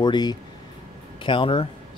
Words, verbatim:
forty counter.